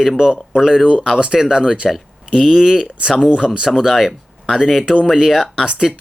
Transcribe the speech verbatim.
വരുമ്പോൾ ഉള്ളൊരു അവസ്ഥ എന്താണെന്ന് വെച്ചാൽ ഈ സമൂഹം സമുദായം അതിന് ഏറ്റവും വലിയ അസ്തിത്വം